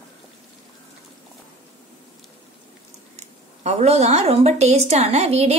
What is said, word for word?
அவ்வளவுதான். ரொம்ப டேஸ்டான வீடே